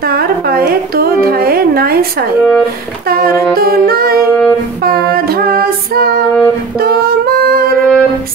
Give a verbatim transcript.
তার পায়ে তো ধায়ে নাই সায়, তার তো নাই পা ধা সা তোমার